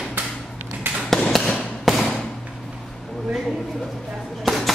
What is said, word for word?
Where do you think